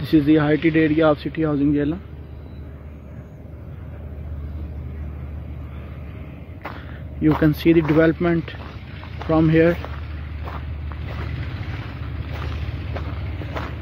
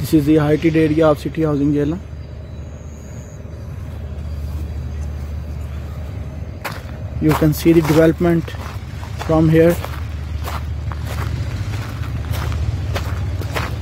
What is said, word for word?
This is the heighted area of City Housing Jhelna. You can see the development from here.